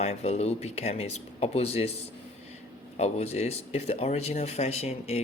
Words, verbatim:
I value become its opposite opposite if the original function is